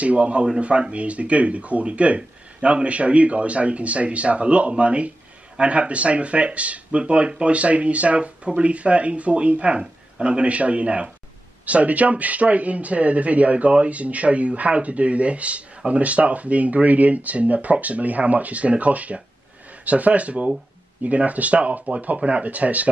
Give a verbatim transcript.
See what I'm holding in front of me is the goo, the corded goo. Now I'm going to show you guys how you can save yourself a lot of money and have the same effects by, by saving yourself probably thirteen, fourteen pounds. And I'm going to show you now. So to jump straight into the video guys and show you how to do this, I'm going to start off with the ingredients and approximately how much it's going to cost you. So first of all, you're going to have to start off by popping out the Tesco